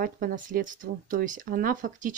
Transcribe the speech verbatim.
по наследству. То есть она фактически